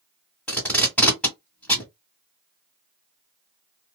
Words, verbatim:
(no speech)